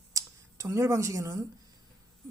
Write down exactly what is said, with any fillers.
정렬 방식에는